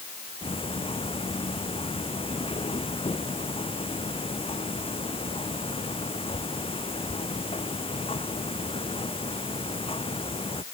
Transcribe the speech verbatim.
(no speech)